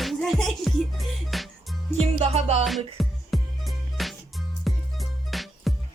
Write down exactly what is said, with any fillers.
Kim daha dağınık?